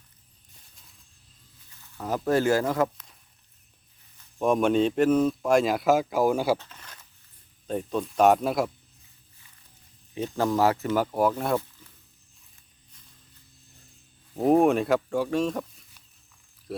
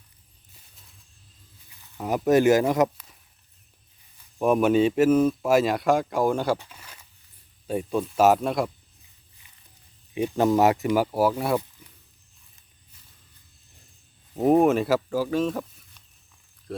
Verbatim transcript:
หาไปเรื่อยนะครับเพราะมันนี้เป็นปลายหญ้าคาเก่านะครับแต่ต้นตาดนะครับเห็ดน้ำหมากสิมักออกนะครับโอ้นี่ครับดอกนึงครับ